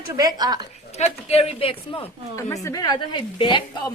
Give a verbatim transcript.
to bag uh have to carry bags more. I must be rather have bag